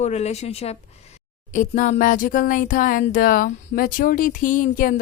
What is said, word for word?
वो रिलेशनशिप इतना मैजिकल नहीं था एंड मैच्योरिटी थी इनके अंदर